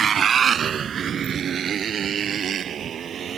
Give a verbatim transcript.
(no speech)